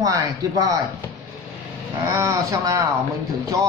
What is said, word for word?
ngoài tuyệt vời. À, xem nào, mình thử cho